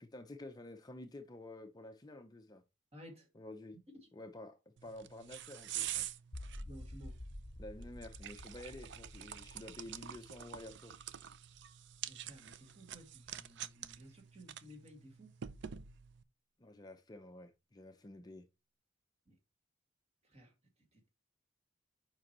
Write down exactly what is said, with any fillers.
Putain, tu sais que là, je viens d'être invité pour, euh, pour la finale en plus, là, Arrête. aujourd'hui. Ouais, par, par, par Nasser en plus. Non, tu mens. La vie de merde, mais faut pas y aller, je pense que tu dois payer mille deux cents euros aller-retour. Mais frère, t'es fou, toi, tu... bien sûr que tu me les payes, t'es fou. Non, j'ai la flemme, en vrai. J'ai la flemme de payer. Mais, frère,